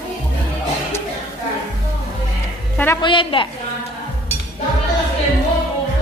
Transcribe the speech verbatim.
Sarap ko yan, da.